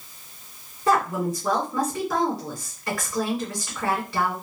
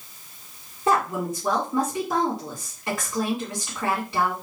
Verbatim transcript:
That woman's wealth must be boundless, exclaimed aristocratic Dao